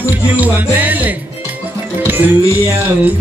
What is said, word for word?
kujua mbele, zuia